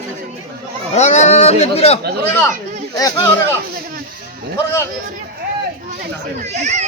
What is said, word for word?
এক